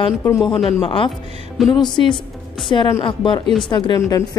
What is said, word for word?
permohonan maaf. Menurut siaran akhbar Instagram dan